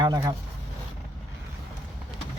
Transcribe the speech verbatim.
แล้วนะครับ